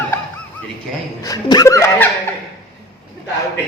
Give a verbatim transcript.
Jadi kayak tahu deh.